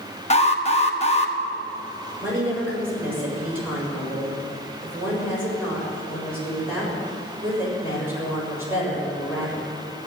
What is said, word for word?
Money never comes amiss at any time, my Lord. If one has it not, one must do without. With it, matters go on much better than without.